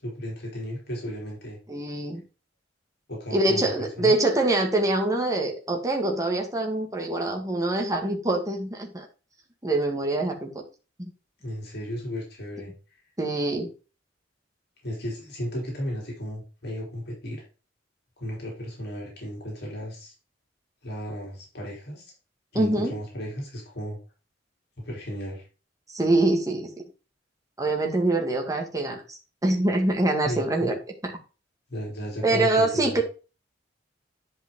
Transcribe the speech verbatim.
súper entretenido, pues obviamente Sí. Y tocaba de hecho, con de personas. hecho tenía, tenía uno de, o tengo, todavía están por ahí guardados, uno de Harry Potter, de memoria de Harry Potter. En serio, súper chévere. Sí, Es que s- siento que también así como medio competir con otra persona a ver quién encuentra las, las parejas, quién encuentra ujú, más parejas, es como súper genial. sí, sí, sí. Obviamente es divertido cada vez que ganas. Ganar siempre es Sí, divertido. ya, ya, ya cuando Pero estás sí, en,